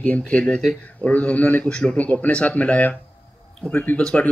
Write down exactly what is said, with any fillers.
game खेल रहे थे और उन्होंने कुछ लोगों को अपने साथ मिलाया और फिर पीपल्स पार्टी